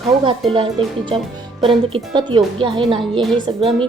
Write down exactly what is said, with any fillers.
खाऊ घातलेले आहेत एक तिच्या, परंतु कितपत योग्य आहे नाही आहे हे सगळं मी